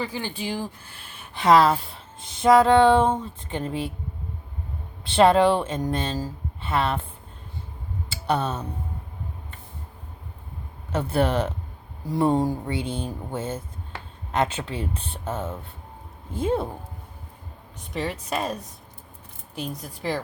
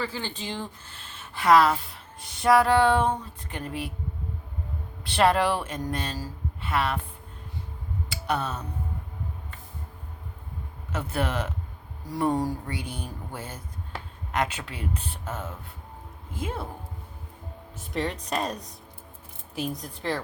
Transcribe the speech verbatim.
We're going to do half shadow. It's going to be shadow and then half um, of the moon reading with attributes of you. Spirit says things that Spirit